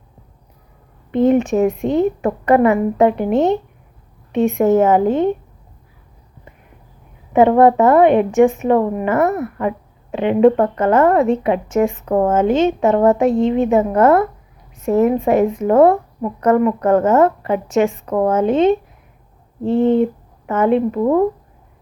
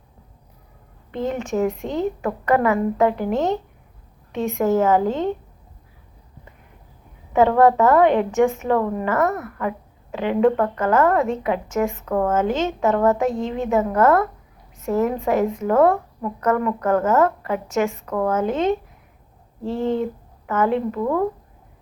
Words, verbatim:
Peel చేసి తొక్కనంతటిని తీసేయాలి. తర్వాత ఎడ్జెస్లో ఉన్న రెండు పక్కల అది కట్ చేసుకోవాలి. తర్వాత ఈ విధంగా సేమ్ సైజులో ముక్కలు ముక్కలుగా కట్ చేసుకోవాలి. ఈ తాలింపు